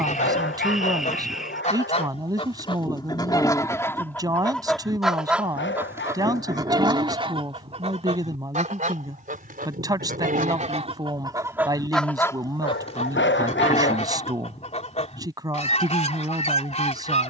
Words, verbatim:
halves in two rows, each one a little smaller than the other, from giants two miles high down to the tiniest dwarf no bigger than my little finger. But touch that lovely form, thy limbs will melt beneath thy cushioned storm, she cried, digging her elbow into his side.